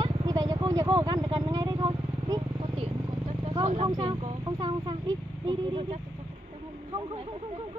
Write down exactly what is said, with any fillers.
Đi về nhà cô, nhà cô ở gần gần ngay đây thôi. Đi. Có tiện không? Không không sao, không sao không sao. Đi đi đi đi. Không không không không không.